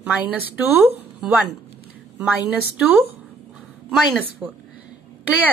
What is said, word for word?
minus two, one, minus two, minus four. Clear?